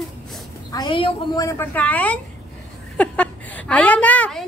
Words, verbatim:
Ayaw yung kumuha ng pagkain? Ayan na! Ayan.